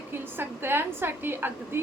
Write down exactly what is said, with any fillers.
देखील सगळ्यांसाठी अगदी